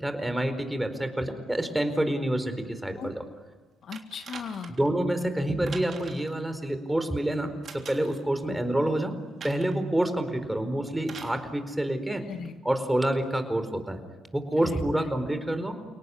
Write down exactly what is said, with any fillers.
आप एमआईटी की वेबसाइट पर जाओ या स्टैनफोर्ड यूनिवर्सिटी की साइट पर जाओ। अच्छा। दोनों में से कहीं पर भी आपको ये वाला सिले कोर्स मिले ना, तो पहले उस कोर्स में एनरोल हो जाओ। पहले वो कोर्स कंप्लीट करो, मोस्टली आठ वीक से लेके करेक्ट, और सोलह वीक का कोर्स होता है। वो कोर्स करेक्ट, पूरा करेक्ट। कंप्लीट कर लो।